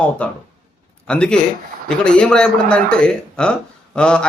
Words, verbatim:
అవుతాడు. అందుకే ఇక్కడ ఏం రాయబడిందంటే